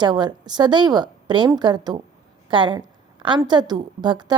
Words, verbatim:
आमच्यावर सदैव प्रेम करतो, कारण आमचा तू भक्त